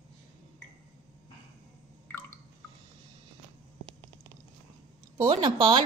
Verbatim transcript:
இப்போது நான் பால்